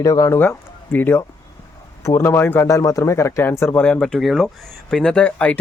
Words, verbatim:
Video കാണുക. Video പൂർണ്ണമായും കണ്ടാൽ മാത്രമേ കറക്റ്റ് ആൻസർ പറയാൻ പറ്റുകയുള്ളൂ. അപ്പോൾ ഇന്നത്തെ ഐറ്റം